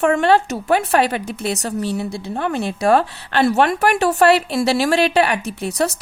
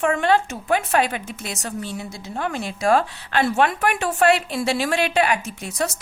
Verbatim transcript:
formula two point five at the place of mean in the denominator and one point two five in the numerator at the place of